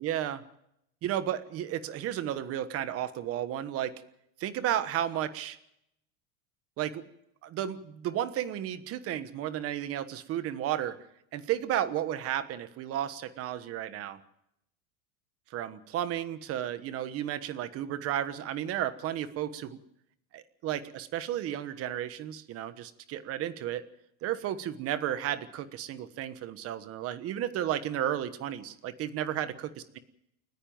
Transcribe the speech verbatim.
Yeah. You know, but y it's here's another real kinda off the wall one, like, think about how much like, the the one thing we need two things more than anything else is food and water, and think about what would happen if we lost technology right now. From plumbing to, you know, you mentioned, like, Uber drivers. I mean, there are plenty of folks who, eh, like, especially the younger generations, you know, just to get right into it, there are folks who've never had to cook a single thing for themselves in their life, even if they're, like, in their early twenties, like, they've never had to cook a thing.